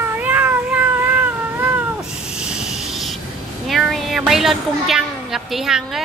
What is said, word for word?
Bay lên cung trăng gặp chị Hằng ấy.